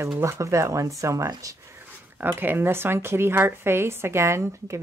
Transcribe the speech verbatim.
I love that one so much. Okay, and this one, Kitty Heart Face. Again, give